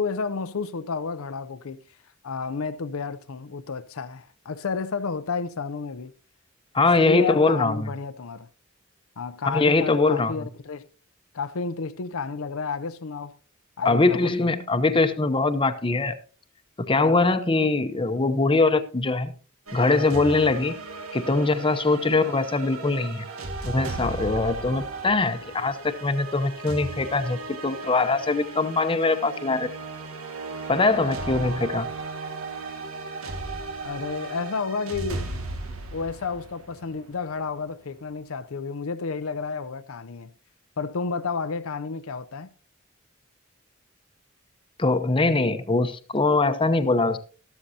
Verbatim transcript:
ऐसा महसूस होता होगा घड़ा को कि आ, मैं तो व्यर्थ हूँ, वो तो अच्छा है। अक्सर ऐसा तो होता है इंसानों में भी। हाँ सही है यही तो यार, बोल रहा हूँ कहानी मैं। बढ़िया तुम्हारा। हाँ हाँ कहानी यही तो तुम्हारा बोल रहा काफी यार हूँ। इंटरेस्ट, काफी इंटरेस्टिंग कहानी लग रहा है, आगे सुनाओ। आगे अभी क्या तो हुआ इसमें फिर? अभी तो इसमें बहुत बाकी है। तो क्या हुआ ना कि वो बूढ़ी औरत जो है घड़े से बोलने लगी कि तुम जैसा सोच रहे हो वैसा बिल्कुल नहीं है। तुम्हें स- तुम्हें पता है कि आज तक मैंने तुम्हें क्यों नहीं फेंका, जबकि तुम तो आधा से भी कम पानी मेरे पास ला रहे थे। पता है तुम्हें क्यों नहीं फेंका? अरे ऐसा होगा कि वो ऐसा उसका पसंदीदा घड़ा होगा तो फेंकना नहीं चाहती होगी, मुझे तो यही लग रहा है होगा कहानी में। पर तुम बताओ आगे कहानी में क्या होता है। तो नहीं नहीं, उसको ऐसा नहीं बोला।